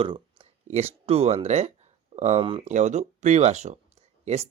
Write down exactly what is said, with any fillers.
ಎಷ್ಟು ಅಂದರೆ ಯಾವುದು ಪ್ರಿವಾಶು. ಎಸ್